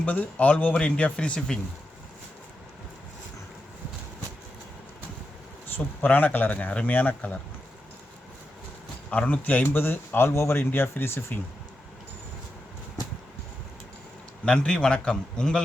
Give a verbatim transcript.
all over India free shipping. சூப்பரான கலருங்க, அருமையான கலர். அறுநூற்றி ஐம்பது all over India free shipping. நன்றி, வணக்கம். உங்கள்